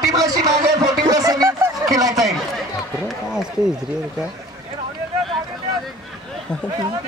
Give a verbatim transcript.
प्लसची match आहे, forty plus खेळायचा आहे.